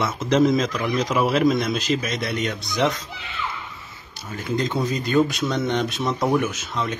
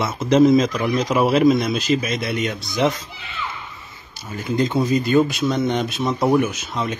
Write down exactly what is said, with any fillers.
قدام المترو المترو غير منا ماشي بعيد عليا بزاف. هاوليك ندير لكم فيديو باش ما باش ما نطولوش. هاوليك